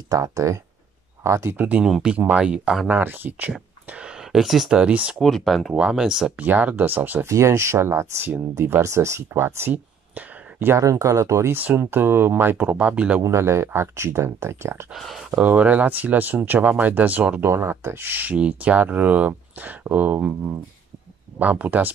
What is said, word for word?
atitudini un pic mai anarhice. Există riscuri pentru oameni să piardă sau să fie înșelați în diverse situații, iar în călătorii sunt mai probabile unele accidente chiar. Relațiile sunt ceva mai dezordonate și chiar am putea